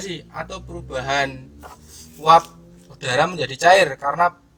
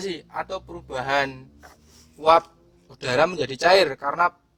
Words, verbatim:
atau perubahan uap udara menjadi cair karena